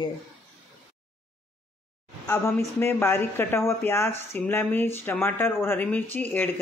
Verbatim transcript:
अब हम इसमें बारीक कटा हुआ प्याज, शिमला मिर्च, टमाटर और हरी मिर्ची ऐड